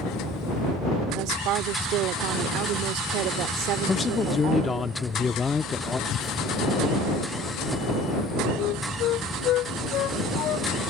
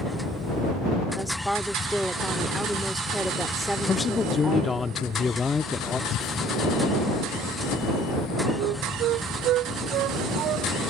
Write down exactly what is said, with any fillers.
Thus farther still upon the outermost head of that seventh... Percival journeyed on till he arrived at Arthur.